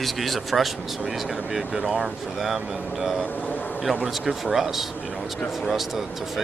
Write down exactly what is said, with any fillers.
He's, he's a freshman, so he's going to be a good arm for them, and uh, you know, but it's good for us. You know, it's good for us to, to face.